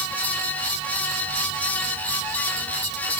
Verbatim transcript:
(no speech)